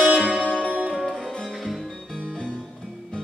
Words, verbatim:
(no speech)